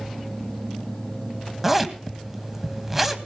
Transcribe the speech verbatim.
(no speech)